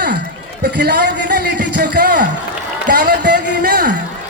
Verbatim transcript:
तो खिलाओगी ना लिट्टी चोखा, दावत दोगी ना?